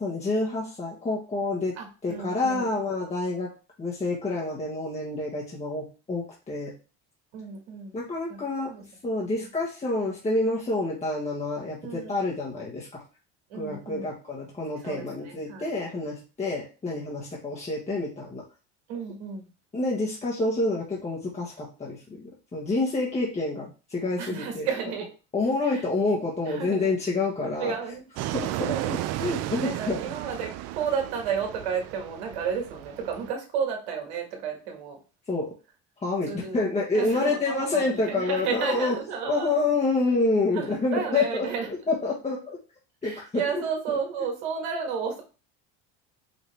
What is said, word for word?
そうね、じゅうはっさい、高校出あ、てかなるほど。ら、まあ、大学生くらいまでの年齢が一番お多くて、うんうん。なかなあ、そうか、ですよそう、ディスカッションしてみましょうみたいなのは、やっぱ絶対あるじゃないですか。うん語学うん。学校だとこのそうテーマにつですね。いはい。て話して、何話したか教えてみたいな。うんうん。で、ディスカッションするのが結構難しかったりする。その人生経験が違いすぎ確かて、に。おもろいと思うことも全然違うか違ら、う。なんか今までこうだったんだよとか言っても、なんかあれですもんね。とか昔こうだったよねとか言っても、そう、はみたいな。うん。え生まれてませんとか言われたら、うん、うん、うん、だよねみたいな。いや、そうそうそう、そうなるのを